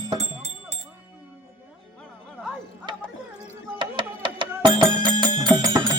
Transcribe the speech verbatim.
(no speech)